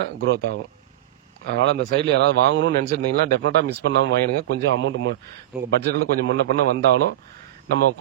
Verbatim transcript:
Growth ஆகும். அதனால் அந்த சைடில் யாராவது வாங்கணும்னு நினச்சிருந்தீங்கன்னா டெஃபினட்டாக மிஸ் பண்ணாமல் வாங்கிடுங்க. கொஞ்சம் அமௌண்ட் உங்கள் பட்ஜெட்டில் கொஞ்சம் முன்ன பண்ண வந்தாலும் நம்ம